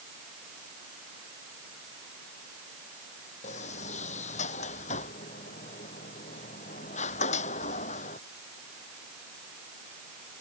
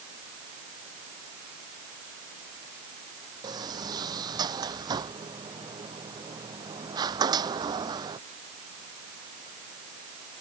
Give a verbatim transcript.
(no speech)